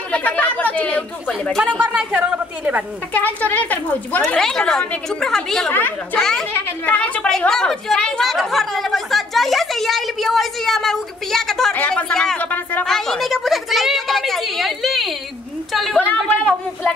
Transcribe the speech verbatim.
मने करना खेरो पतिले बानी त काहे चोरेले तर भौजी बोल चुप रह हबी काहे चुप रही हो काहे धर ले पैसा जइया से आइल बिया ओइसे या मैं बिया के धर ले अपन सामान अपन से रख आई नहीं के पूछत के मम्मी जी अली चलो बोला बोला मुंह फुला